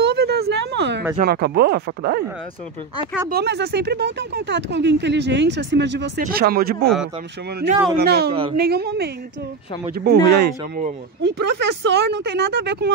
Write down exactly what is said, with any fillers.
Dúvidas, né, amor? Mas já não acabou a faculdade? É, você não... Acabou, mas é sempre bom ter um contato com alguém inteligente acima de você. Te chamou de burro? Ela tá me chamando de não, burro na não, minha cara. Não, não, nenhum momento. Chamou de burro, não. E aí? Chamou, amor. Um professor não tem nada a ver com